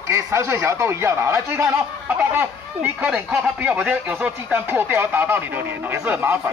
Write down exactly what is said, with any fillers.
给三岁小孩都一样的。好，来注意看哦，啊，爸爸，你可能靠他不要，我觉得有时候鸡蛋破掉打到你的脸哦，也是很麻烦。